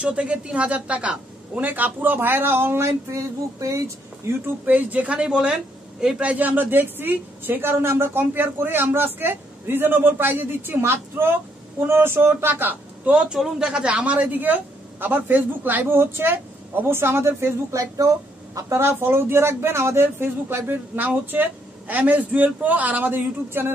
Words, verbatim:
থেকে তিন হাজার টাকা। অনেক আপুরা ভাইরা online Facebook page YouTube page যেখানেই বলেন এই প্রাইজে আমরা দেখছি, সেই কারণে আমরা কম্পেয়ার করে আমরা আজকে রিজনেবল প্রাইজে দিচ্ছি মাত্র পনেরোশো টাকা। তো চলুন দেখা যায়। আমার এদিকে আবার ফেসবুক লাইভও হচ্ছে, অবশ্যই আমাদের ফেসবুক লাইভটাও আপনারা ফলো দিয়ে রাখবেন। আমাদের ফেসবুক লাইভের নাম হচ্ছে এম এস ডুয়েল প্রো, আর আমাদের ইউটিউব চ্যানেল